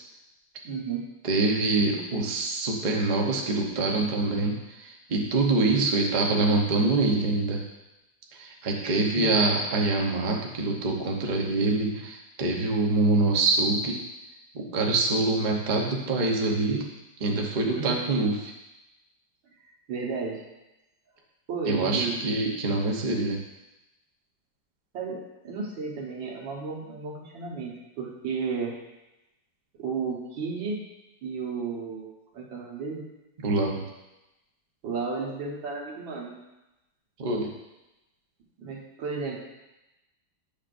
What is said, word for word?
Teve os supernovas que lutaram também. E tudo isso ele estava levantando uma ilha ainda. Aí teve a, a Yamato que lutou contra ele. Teve o Momonosuke. O cara solou metade do país ali e ainda foi lutar com o Luffy. Pô, Eu acho e que, que não venceria. sabe, eu não sei também, é uma boa, é um bom questionamento, porque o Kid e o. Como é que é o nome dele? O Lau. O Lau, eles derrotaram a Big Mom, né? Foi. Mas, por exemplo,